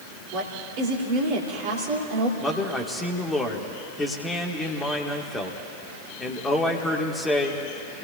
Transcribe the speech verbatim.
What? Is it really a castle? An open... Mother, I've seen the Lord. His hand in mine I felt. And oh, I heard him say,